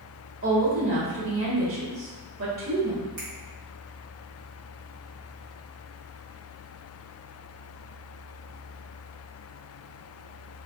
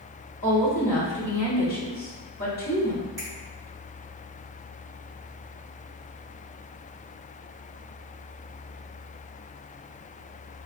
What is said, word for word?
old enough to be ambitious, but too young.